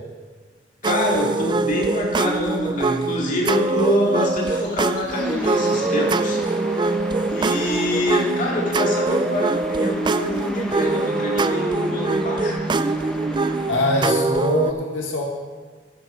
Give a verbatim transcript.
Cara, eu tô bem pra caramba, cara. Inclusive, eu tô bastante focado na academia esses tempos. E, cara, eu tô passando pra um pouco de pena pra treinar aí no meu baixo. Ah, eu sou do pessoal